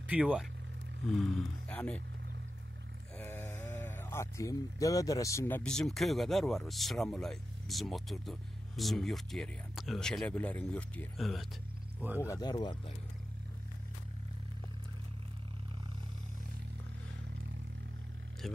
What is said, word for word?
var. Hmm. Yani e, atayım Devedere'sinde bizim köy kadar var Sıramulay bizim oturdu. Bizim hmm. yurt yeri yani. Evet. Çelebilerin yurt yeri. Evet. Vay o be. kadar var dayı.